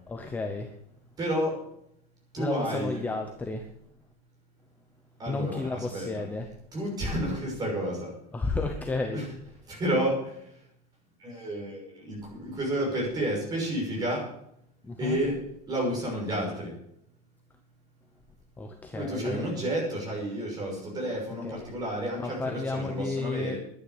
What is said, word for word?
Ok. Però tu non hai... sono gli altri. Allora, non chi la aspetta. possiede. Tutti hanno questa cosa. Ok. Però eh, questa cosa per te è specifica uh-huh. e la usano gli altri. Ok. Poi tu c'hai un oggetto, c'hai, io ho questo telefono in particolare, anche ma altre persone lo possono avere.